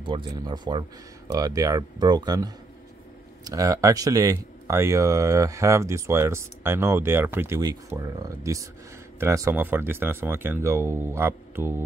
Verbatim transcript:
boards in anymore form. Uh, they are broken. Uh, actually, I uh, have these wires. I know they are pretty weak for uh, this transformer. For this transformer can go up to